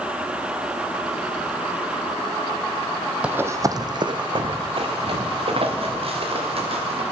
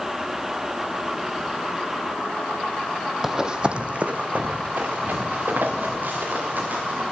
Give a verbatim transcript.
(no speech)